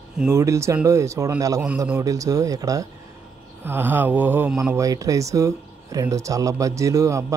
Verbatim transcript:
Noodles అండి, చూడండి ఎలా ఉందో నూడిల్స్ ఇక్కడ. ఆహా ఓహో మన వైట్ రైస్, రెండు చల్ల బజ్జీలు. అబ్బా